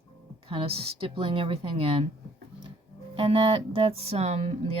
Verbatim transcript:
kind of stippling everything in. And that that's um, the